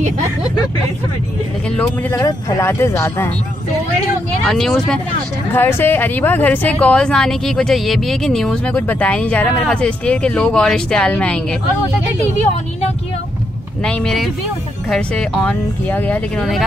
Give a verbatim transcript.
लेकिन लोग मुझे लग रहा है फैलाते ज़्यादा हैं। और न्यूज़ में घर से अरीबा घर से कॉल्स ना आने की वजह ये भी है कि न्यूज़ में कुछ बताया नहीं जा रहा मेरे ख्याल से, इसलिए कि लोग और इश्तिहाल में आएंगे। टीवी ऑन ही ना किया। नहीं, मेरे घर से ऑन किया गया लेकिन उन्होंने